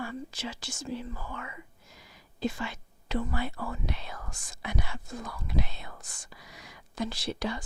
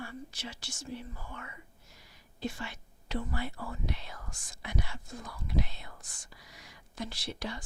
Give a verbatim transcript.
Mom judges me more if I do my own nails and have long nails than she does